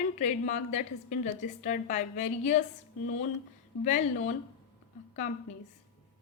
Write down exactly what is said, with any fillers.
trademark that has been registered by various known well-known companies.